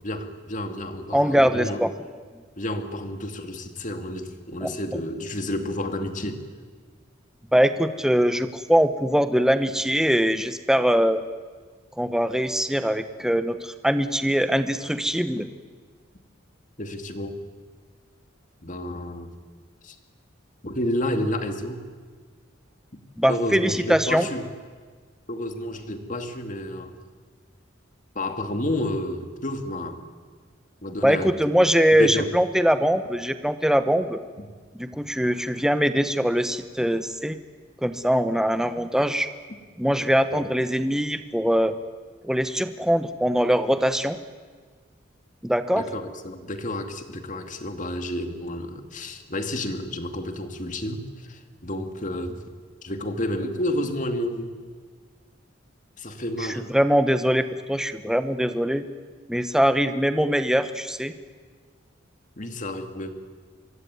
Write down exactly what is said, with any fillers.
Bien, bien, bien. On On, garde on- l'espoir. Viens, on part nous deux sur le site, tu sais, on, on essaie de- d'utiliser le pouvoir d'amitié. Bah écoute, euh, je crois au pouvoir de l'amitié et j'espère euh, qu'on va réussir avec euh, notre amitié indestructible. Effectivement. Ben. Ok, il est là, il est là, Enzo. Bah Heureusement, je l'ai félicitations. battu. Heureusement, je l'ai battu, mais euh, bah, apparemment, euh, Plouf m'a m'a Bah donné un écoute, moi j'ai j'ai dégât. planté la bombe, j'ai planté la bombe. Du coup, tu, tu viens m'aider sur le site euh, C. Comme ça, on a un avantage. Moi, je vais attendre les ennemis pour, euh, pour les surprendre pendant leur rotation. D'accord? D'accord, excellent. D'accord, ex- d'accord, excellent. Bah, j'ai, moi, là, ici, j'ai ma j'ai ma compétence ultime. Donc, euh, je vais camper, mais heureusement, ils m'ont. Ça fait Je mal. suis vraiment désolé pour toi, je suis vraiment désolé. Mais ça arrive même aux meilleurs, tu sais. Oui, ça arrive même.